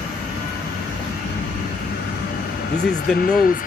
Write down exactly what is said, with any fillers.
This is the nose